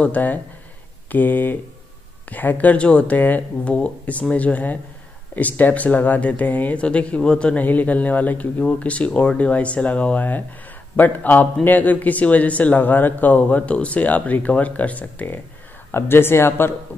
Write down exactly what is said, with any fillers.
होता है कि हैकर जो होते हैं वो इसमें जो है स्टेप्स लगा देते हैं। ये तो देखिए वो तो नहीं निकलने वाला क्योंकि वो किसी और डिवाइस से लगा हुआ है, बट आपने अगर किसी वजह से लगा रखा होगा तो उसे आप रिकवर कर सकते हैं। अब जैसे यहाँ पर